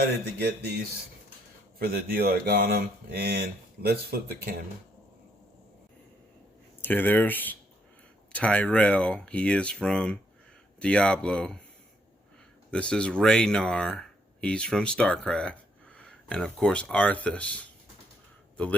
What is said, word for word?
Decided to get these for the deal I got them, and let's flip the camera. Okay, there's Tyrell. He is from Diablo. This is Raynar. He's from StarCraft. And of course Arthas.